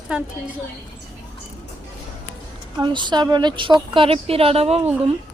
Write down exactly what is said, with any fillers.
Sen teyze. Arkadaşlar böyle çok garip bir araba buldum.